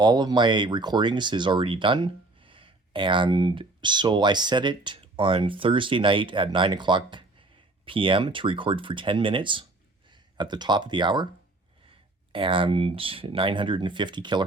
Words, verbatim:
all of my recordings is already done. And so I set it on Thursday night at nine o'clock p m to record for ten minutes at the top of the hour and nine hundred fifty kilohertz.